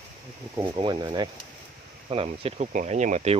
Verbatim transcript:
Cuối cùng của mình rồi nè, nó nằm xích khúc ngoại nhưng mà tiêu